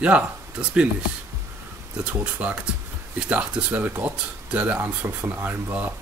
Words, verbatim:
Ja, das bin ich. Der Tod fragt. Ich dachte, es wäre Gott, der der Anfang von allem war.